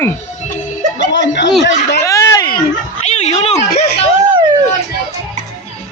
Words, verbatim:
Ay! Ayaw, yulog!